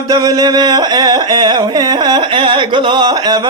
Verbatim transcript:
devlime e e e glo